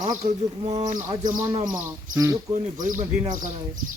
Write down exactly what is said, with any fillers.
આ કલયુગમાં આ જમાનામાં કોઈની ભયબંધી ના કરાય.